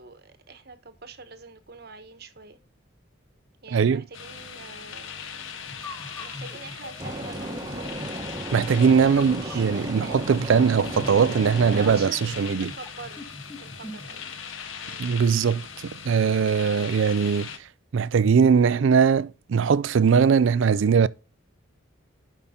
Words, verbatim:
إحنا كبشر لازم نكون واعيين شوية، يعني ايوه، محتاجين محتاجين إن إحنا نتكلم. محتاجين نعمل يعني نحط بلان او خطوات ان احنا نبعد عن عشان السوشيال ميديا. نكبر نكبر ده. بالظبط. آه يعني محتاجين ان احنا نحط في دماغنا ان احنا عايزين نبعد